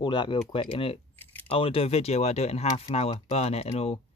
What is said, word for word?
all of that real quick, and it, I want to do a video where I do it in half an hour, burn it and all.